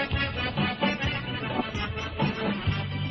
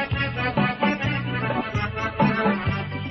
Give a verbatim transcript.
(no speech)